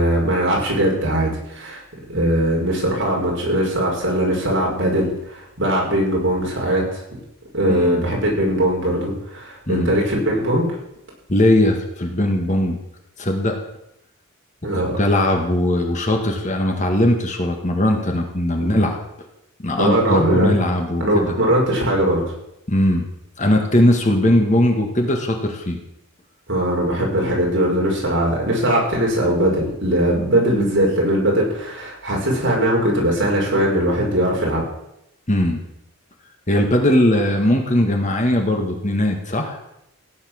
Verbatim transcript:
ما نلعبش جد عادي. آه، نفسي اروح العب ماتش، نفسي العب سله، نفسي العب بادل، بلعب بينج بونج ساعات. آه، بحب البينج بونج برضو. انت ليك في البينج بونج؟ ليا في البينج بونج، تصدق اه. بلعب و- وشاطر في، انا ما اتعلمتش ولا اتمرنت، انا كنا بنلعب آه، نأجر انا ونلعب انا ما وكده. اتمرنتش حاجه برضو. امم انا التنس والبينج بونج وكده شاطر فيه. آه، انا بحب الحاجات دي برضه. نفسي العب نفسي العب تنس او بدل، ل- بدل بالذات، لان البدل حاسسها انها ممكن تبقى سهله شويه ان الواحد يعرف يلعب. امم هي البادل آه، ممكن جماعية برضو اتنينات، صح؟